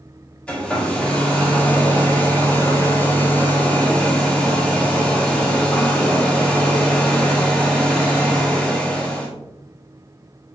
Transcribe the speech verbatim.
(no speech)